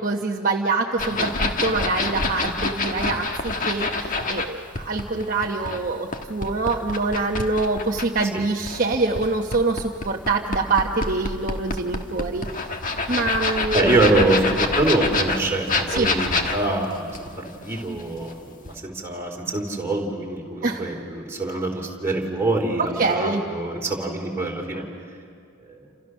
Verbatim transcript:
così sbagliato, soprattutto magari da parte di ragazzi che eh, al contrario tuo, no? Non hanno possibilità di scegliere o non sono supportati da parte dei loro genitori. Ma eh, io ero supportato come scelta, sì. Partito ma senza, senza un soldo, quindi comunque sono andato a studiare fuori, okay. Insomma, quindi poi alla fine